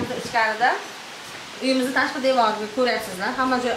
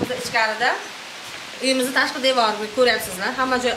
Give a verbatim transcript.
ichkarida uyimizni tashqi devoriga ko'ryapsizlar. Hamma joy